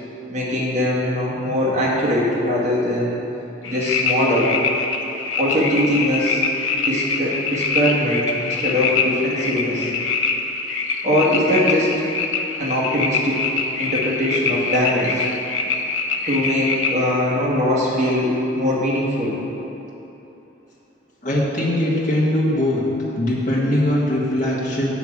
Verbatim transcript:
making them, you know, more accurate rather than just smaller. Also teaching us disc- discernment instead of defensiveness. Or is that just an optimistic interpretation of damage to make uh, you know, loss feel more meaningful? I think it can do both, depending on reflection